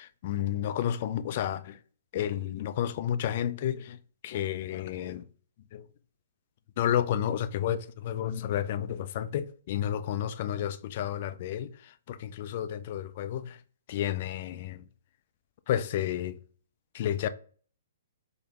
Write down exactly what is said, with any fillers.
Mm, No conozco, mu- o sea, el, no conozco mucha gente que no lo conozca, o sea, que juegue juegos relativamente bastante y no lo conozca, no haya escuchado hablar de él, porque incluso dentro del juego tiene, pues, eh, le llama